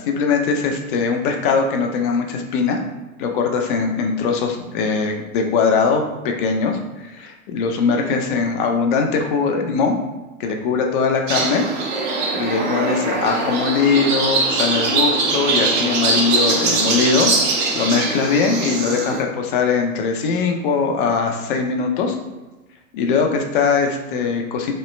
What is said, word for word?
Simplemente es este, un pescado que no tenga mucha espina, lo cortas en, en trozos eh, de cuadrado pequeños, lo sumerges en abundante jugo de limón que le cubra toda la carne y le pones ajo molido, sal al gusto y ají amarillo molido, lo mezclas bien y lo dejas reposar entre cinco a seis minutos y luego que está este, cosito